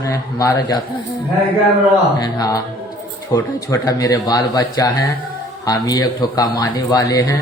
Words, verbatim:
हमारा जाता है। हाँ, छोटा छोटा मेरे बाल बच्चा हैं, हम ही एक ठो कमाने वाले हैं।